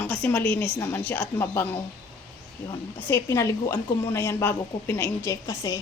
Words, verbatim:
Kasi malinis naman siya at mabango. Yun. Kasi pinaliguan ko muna yan bago ko pina-inject kasi